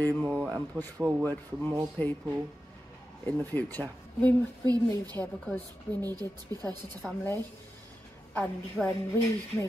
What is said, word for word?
do more and push forward for more people in the future. We, we moved here because we needed to be closer to family, and when we moved